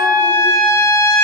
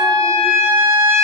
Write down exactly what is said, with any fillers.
(no speech)